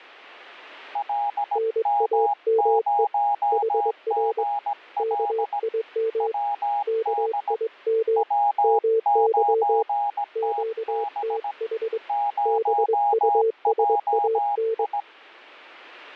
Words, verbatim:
(no speech)